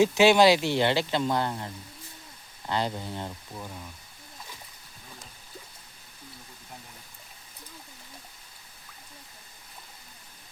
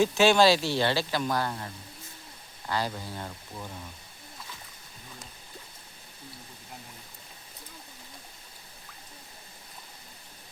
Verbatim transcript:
इथे मारे ती हड़क तमारा आए भाई यार पूरा